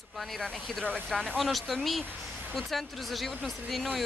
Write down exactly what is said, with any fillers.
su planirane hidroelektrane. Ono što mi u Centru za životnu sredinu